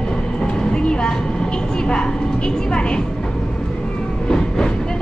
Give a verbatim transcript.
次は市場、市場です。